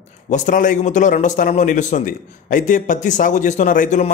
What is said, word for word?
వస్త్రాల ఎగుమతిలో రెండో స్థానంలో నిలుస్తుంది. అయితే పత్తి సాగు చేస్తున్న రైతులు